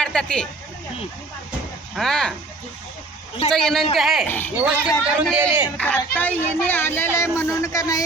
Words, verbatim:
ते हा तुमचं विनंती आहे व्यवस्थित करून द्यायला. आता येणे आलेलं आहे म्हणून का नाही